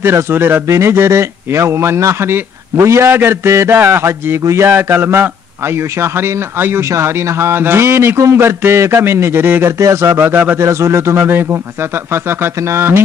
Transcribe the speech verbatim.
رسول ربي جري يوم النحر قويا قرتدا حجي قويا كلمة أي شهر أي شهر هذا دينكم قرتي كمن جري قرتي أصابك رسول تما بيكم فسكتنا